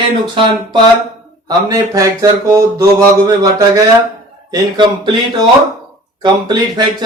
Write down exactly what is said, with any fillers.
नुकसान पर हमने फ्रैक्चर को दो भागों में बांटा गया, इनकम्प्लीट और कंप्लीट फ्रैक्चर।